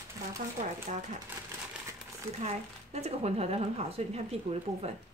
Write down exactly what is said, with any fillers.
把它翻过来给大家看，撕开。那这个混合的很好，所以你看屁股的部分